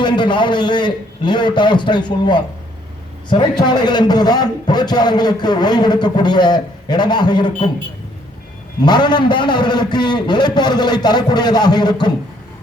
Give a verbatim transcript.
என்ற நாவலிலே Leo Tolstoy சொல்வார், சிறைச்சாலைகள் என்பதுதான் புரட்சியாளர்களுக்கு ஓய்வெடுக்கக்கூடிய இடமாக இருக்கும். மரணம் தான் அவர்களுக்கு இளைப்பாறுதலை தரக்கூடியதாக இருக்கும்.